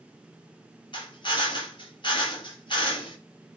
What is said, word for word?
(no speech)